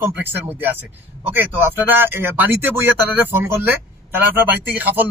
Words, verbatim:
কমপ্লেক্সের মধ্যে আছে। ওকে, তো আপনারা বাড়িতে বইয়া তারা ফোন করলে তারা আপনার বাড়ি থেকে কাপড়